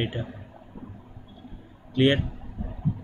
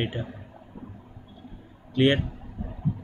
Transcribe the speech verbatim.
later. Clear?